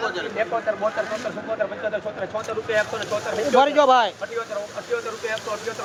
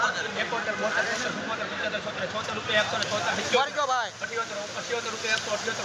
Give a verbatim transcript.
એકોતેર બોતેર ચોતેર ચુમ્મોતેર પંચોતેર છોતેર છોતેર રૂપિયા એકસો ને ચોતેર ભાઈ અઠ્યોતેર રૂપિયા એકસો અઠ્યોતેર